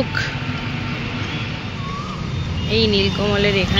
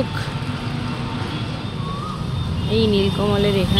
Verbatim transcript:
এই নীলকমলের এখানে